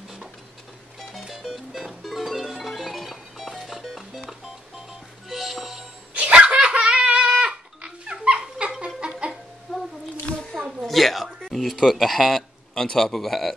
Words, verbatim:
Yeah. You just put a hat on top of a hat.